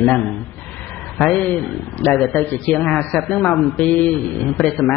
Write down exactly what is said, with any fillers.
nằng ấy đại về tới chỉ chiang hà sập nước mầm pi